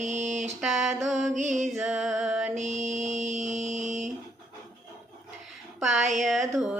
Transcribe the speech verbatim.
निष्ठा दोघी जणी पाय धु